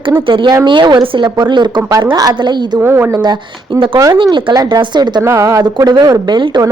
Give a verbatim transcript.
க்குன்னு தெரியாமையே ஒரு சில பொருள் இருக்கும் பாருங்க, அதில் இதுவும் ஒன்றுங்க. இந்த குழந்தைங்களுக்கெல்லாம் ட்ரெஸ் எடுத்தோன்னா அது கூடவே ஒரு பெல்ட் ஒன்று